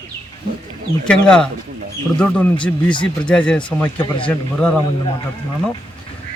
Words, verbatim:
ముఖ్యంగా ప్రొద్దుటూరు నుంచి బీసీ ప్రజా సమాఖ్య ప్రెసిడెంట్ బుర్రా రామలింగం మాట్లాడుతున్నాను.